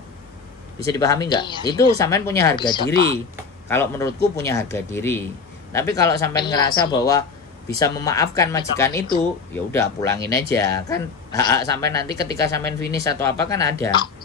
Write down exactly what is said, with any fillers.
Bisa dipahami nggak? Iya, Itu iya. sampean punya harga bisa, diri. Pak. Kalau menurutku punya harga diri. Tapi kalau sampean iya, ngerasa sih. bahwa bisa memaafkan majikan bisa. itu, ya udah pulangin aja. Kan hak sampean nanti ketika sampean finish atau apa kan ada.